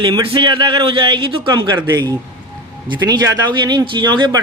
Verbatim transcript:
limit से ज़्यादा अगर हो जाएगी तो कम कर देगी, जितनी ज़्यादा होगी यानी इन चीज़ों के